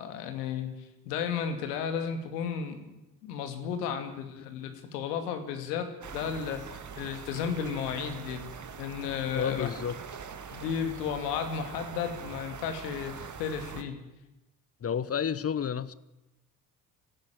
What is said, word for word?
يعني دايما تلاقيها لازم تكون مظبوطة عند ال- الفوتوغرافر بالذات ده ال- الالتزام بالمواعيد دي، إن اه بالظبط. دي بتبقى ميعاد محدد ما ينفعش تختلف فيه. ده هو في اي شغل نفسه.